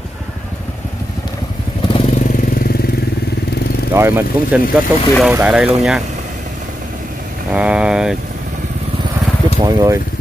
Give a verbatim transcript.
Rồi mình cũng xin kết thúc video tại đây luôn nha. À, chúc mọi người